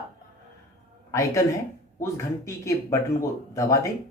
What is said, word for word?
icon है उस घंटी के बटन को दबा दें